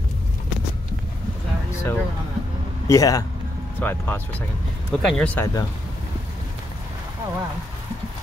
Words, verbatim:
Is that what you so, were doing on that side? Yeah. That's why I paused for a second. Look on your side though. Oh wow.